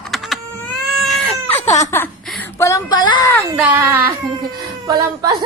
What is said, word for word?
Palang-palang dah. Palang-palang.